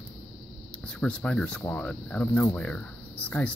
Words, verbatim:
Super Spider Squad, out of nowhere. Sky